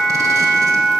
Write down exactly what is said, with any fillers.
(no speech)